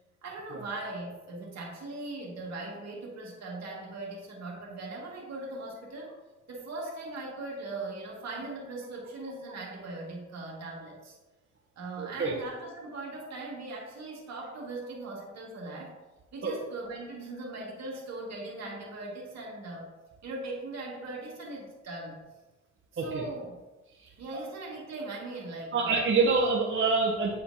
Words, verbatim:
I don't know why, if, if it's actually the right way to prescribe the antibiotics or not, but whenever I go to the hospital, the first thing I could, uh, you know, find in the prescription is an antibiotic uh, tablets. Uh, and Okay. after some point of time, we actually stopped to visiting hospital for that. We just Oh, uh, went to the medical store, getting the antibiotics, and uh, you know, taking the antibiotics, and it's done. okay. So, yeah, is there anything? I mean, like, Uh, uh, you know, uh, uh,